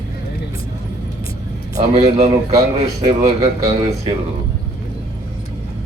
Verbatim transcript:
ಆಮೇಲೆ ನಾನು ಕಾಂಗ್ರೆಸ್ ಸೇರಿದಾಗ ಕಾಂಗ್ರೆಸ್ ಸೇರಿದ್ರು.